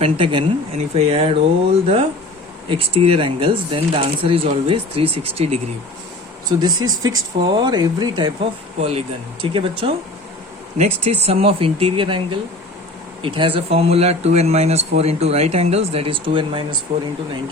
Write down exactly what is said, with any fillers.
pentagon, and if I add all the exterior angles, then the answer is always three hundred sixty degree. So this is fixed for every type of polygon. ठीक है बच्चों. Next is sum of interior angle. It has a formula two n minus four into right angles, that is two n minus four into ninety.